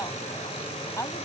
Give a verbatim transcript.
How you